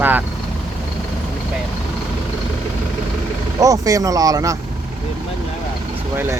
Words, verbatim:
บาทแปดโอ้เฟรมเรารอแล้วนะเฟรมมันแล้วแบบสวยเลย